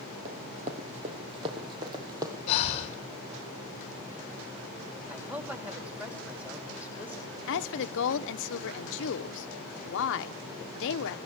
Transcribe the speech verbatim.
hope I have expressed myself explicitly. As for the gold and silver and jewels, why, they were at